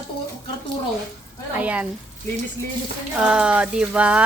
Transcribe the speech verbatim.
Karturo. Ayan. Linis-linis na niya. Oh, di ba?